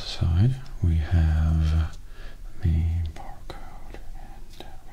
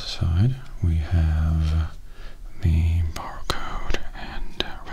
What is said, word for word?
side we have the barcode and